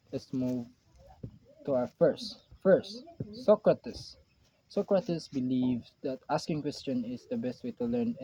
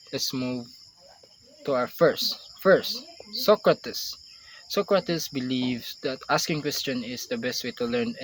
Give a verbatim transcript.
let's move to our first. First, Socrates. Socrates believes that asking questions is the best way to learn